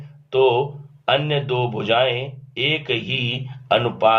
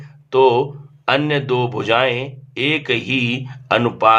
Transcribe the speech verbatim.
तो अन्य दो भुजाएं एक ही अनुपात